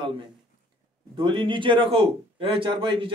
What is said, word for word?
में। डोली नीचे रखो, ए चारपाई नीचे